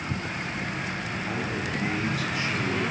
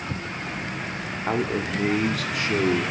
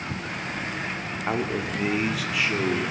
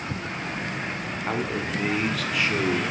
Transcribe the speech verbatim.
Out of Haze show.